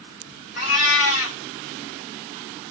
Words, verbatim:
(no speech)